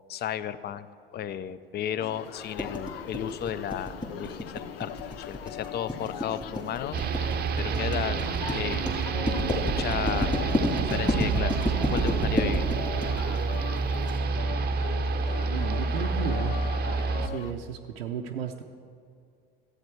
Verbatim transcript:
cyberpunk, eh, pero sin el, el uso de la inteligencia artificial, que sea todo forjado por humanos, pero que haya eh, mucha diferencia de clases. ¿Cuál te gustaría vivir? Sí, se escucha mucho más